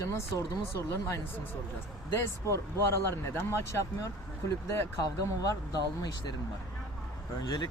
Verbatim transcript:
Sorduğumuz soruların aynısını soracağız. D-Spor bu aralar neden maç yapmıyor? Kulüpte kavga mı var, dağılma işleri mi var? Öncelikle